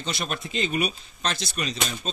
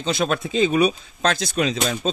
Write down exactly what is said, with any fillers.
কোন শপার থেকে এগুলো পারচেজ করে নিতে পারেন।